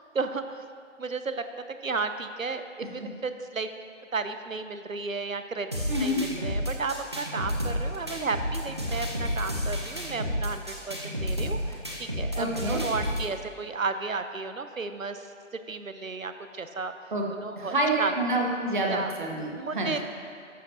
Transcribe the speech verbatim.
तो मुझे ऐसा लगता था कि हाँ ठीक है, इवन इफ इट्स लाइक तारीफ नहीं मिल रही है या क्रेडिट्स नहीं मिल रहे हैं, बट आप अपना काम कर रहे हो, आई वाज हैप्पी लाइक मैं अपना काम कर रही हूँ, मैं अपना हंड्रेड परसेंट दे रही हूँ। ठीक है, अब ओके, डोंट वांट कि ऐसे कोई आगे आके यू नो फेमस सिटी मिले या कुछ ऐसा, यू नो ओके, बहुत हाइलाइट शान होना ज़्यादा या पसंद नहीं। हाँ मुझे जी।